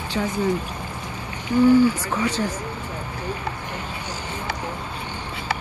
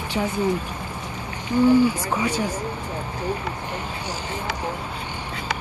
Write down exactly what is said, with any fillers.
Jasmine. Mm, it's gorgeous.